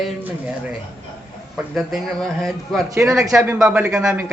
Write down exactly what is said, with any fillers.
Yung nangyari. Pagdating naman headquarters. Sino nagsabing babalikan namin